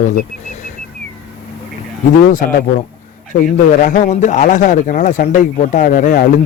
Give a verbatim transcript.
வருது, இதுவும் சண்டை போடும். ஸோ இந்த ரகம் வந்து அழகாக இருக்கனால சண்டைக்கு போட்டால் நிறைய அழிஞ்சு